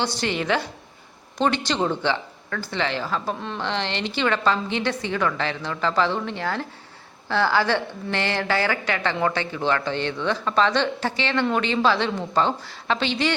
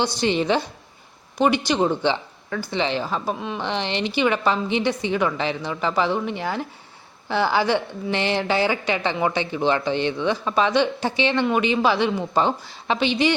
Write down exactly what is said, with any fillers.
Roast ചെയ്ത് പൊടിച്ചു കൊടുക്കുക. മനസ്സിലായോ? അപ്പം എനിക്കിവിടെ പംകിൻ്റെ സീഡ് ഉണ്ടായിരുന്നു കേട്ടോ. അപ്പോൾ അതുകൊണ്ട് ഞാൻ അത് നേ ഡയറക്റ്റായിട്ട് അങ്ങോട്ടേക്ക് ഇടുക കേട്ടോ ചെയ്തത്. അപ്പോൾ അത് ടക്കേന്ന് അങ്ങോടിയുമ്പോൾ അതൊരു മൂപ്പാകും. അപ്പോൾ ഇത്